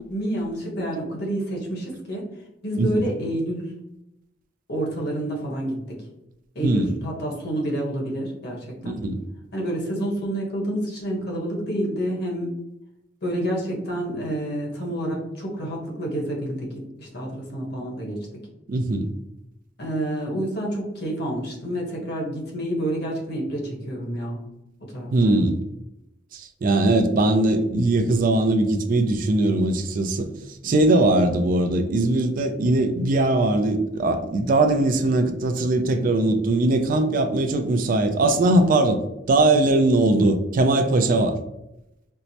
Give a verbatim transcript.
Mi yanlışlıkla yani o kadar iyi seçmişiz ki biz böyle Eylül ortalarında falan gittik. Eylül Hmm. hatta sonu bile olabilir Hı gerçekten. hı. Hani böyle sezon sonuna yakaladığımız için hem kalabalık değildi hem böyle gerçekten eee, tam olarak çok rahatlıkla gezebildik. İşte Adrasan'a falan da geçtik. Hı hı. Eee, o yüzden çok keyif almıştım ve tekrar gitmeyi böyle gerçekten iple çekiyorum ya o taraflara. Hmm. Yani evet, ben de yakın zamanda bir gitmeyi düşünüyorum açıkçası. Şey de vardı bu arada, İzmir'de yine bir yer vardı. Daha demin ismini hatırlayıp tekrar unuttum. Yine kamp yapmaya çok müsait. Aslında ha, pardon. Dağ evlerinin olduğu Kemalpaşa var.